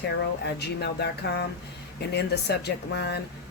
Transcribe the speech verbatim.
tarot at gmail dot com, and in the subject line